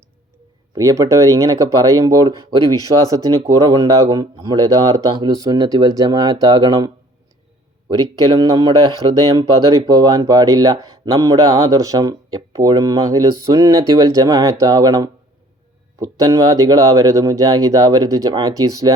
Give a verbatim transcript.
പ്രിയപ്പെട്ടവർ, ഇങ്ങനെയൊക്കെ പറയുമ്പോൾ ഒരു വിശ്വാസത്തിന് കുറവുണ്ടാകും. നമ്മൾ യഥാർത്ഥ അഹ്ലുസുന്നത്തി വൽ ജമാഅത്താകണം. ഒരിക്കലും നമ്മുടെ ഹൃദയം പതറിപ്പോവാൻ പാടില്ല. നമ്മുടെ ആദർശം എപ്പോഴും അഹ്ലുസുന്നത്തി വൽ ജമാഅത്താവണം. പുത്തൻവാദികളാവരുത്, മുജാഹിദാവരുത്, ജമാഅത്തെ ഇസ്ലാമി